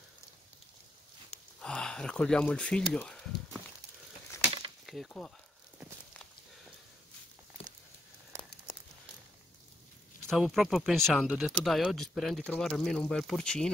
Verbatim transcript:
Ah, raccogliamo il figlio che è qua. Stavo proprio pensando, ho detto dai, oggi speriamo di trovare almeno un bel porcino.